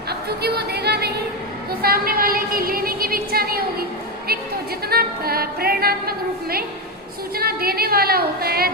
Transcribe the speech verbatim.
अब चूंकि वो देगा नहीं तो सामने वाले की लेने की भी इच्छा नहीं होगी। ठीक, तो जितना प्रेरणात्मक रूप में सूचना देने वाला होता है